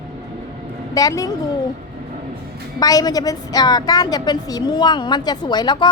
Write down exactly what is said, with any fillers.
แดดลิงบูใบมันจะเป็นอ่าก้านจะเป็นสีม่วงมันจะสวยแล้วก็